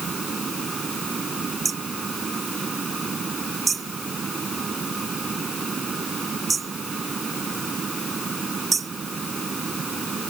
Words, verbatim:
(no speech)